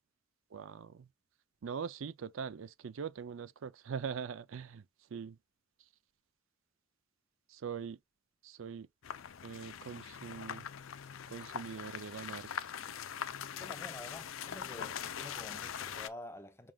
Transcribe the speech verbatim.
Wow. No, sí, total. Es que yo tengo unas Crocs. Sí, soy, soy eh, consum- consumidor de la marca. Yo también, además, siento que tiene como mucho llegada a la gente